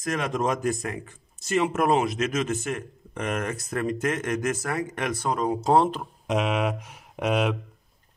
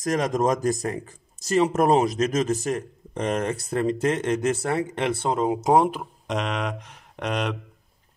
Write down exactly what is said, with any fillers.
c'est la droite D cinq. Si on prolonge les deux de ces euh, extrémités et D cinq, elles se rencontrent euh, euh,